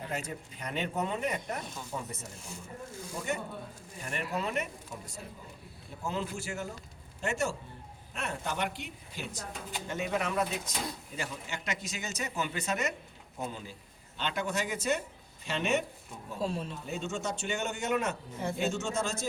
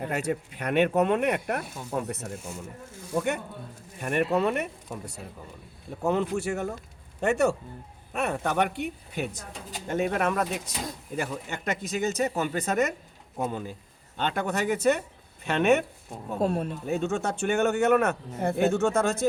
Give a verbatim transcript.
একটা হচ্ছে ফ্যানের কমনে, একটা কম্প্রেসারের কমনে। ওকে, ফ্যানের কমনে, কম্প্রেসারের কমনে, তাহলে কমন পুষে গেল, তাই তো? হ্যাঁ, তারপর কি ফেজ। তাহলে এবার আমরা দেখছি, এই দেখো একটা কিসে গেছে, কম্প্রেসারের কমনে, আর একটা কোথায় গেছে, ফ্যানের কমনে। এই দুটো তার চলে গেল কি গেল না? এই দুটো তার হচ্ছে